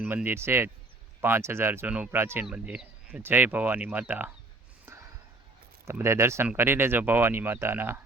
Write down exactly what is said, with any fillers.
મંદિર છે પાંચ હજાર જૂનું પ્રાચીન મંદિર. જય ભવાની માતા. તો બધા દર્શન કરી લેજો ભવાની માતાના.